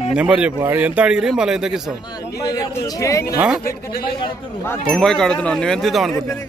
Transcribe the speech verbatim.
Number చెప్పు. ఎంత అడిగిరి మళ్ళీ ఎంతకి ఇస్తావు? తొంభైకి అడుగుతున్నావు. నువ్వు ఎంత ఇద్దాం అనుకుంటున్నావు?